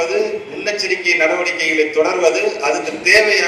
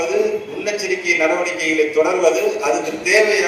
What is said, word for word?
முன்னெச்சரிக்கை நடவடிக்கைகளை தொடர்வது, அதுக்கு தேவையான